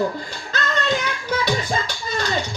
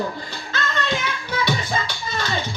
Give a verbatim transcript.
আমার একমাত্র সন্তান